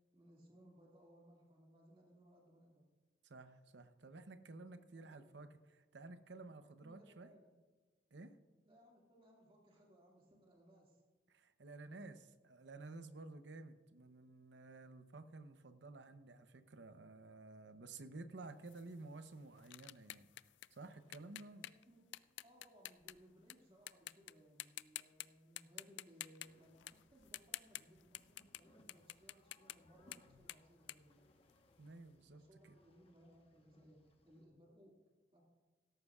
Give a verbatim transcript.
من السنن البيضاء والملح والمعدن قدنا على قد ما نقدر. صح صح. طب احنا اتكلمنا كتير على الفواكه، تعال نتكلم على الخضروات ادينا شوية. فاكهة. ايه؟ لا يا عم استنى يا عم، الفواكه حلوة يا عم، استنى الأناناس. الاناناس، الاناناس برضو جامد، من الفواكه المفضلة عندي على فكرة. آه، بس بيطلع كده ليه مواسم معينة يعني. صح الكلام ده؟ اه طبعا مش بي- مش بنعيش بصراحة على كده يعني، من من الهوايات اللي يعني حتى بتدخلها انك بت- تقريبا انت ما بتشتريها تشتريها من بره وتشتري العصير زي ايوه بس بالظبط هو برضه كده. جميل، معانا قيمة غذائية. ال- البرقوق، صح؟